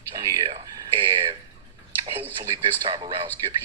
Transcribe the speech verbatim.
Yeah. And hopefully this time around, Skip,